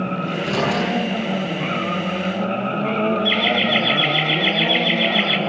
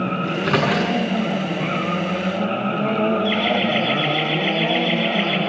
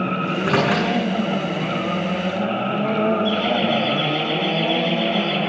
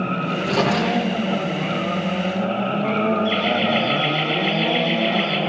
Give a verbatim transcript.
(no speech)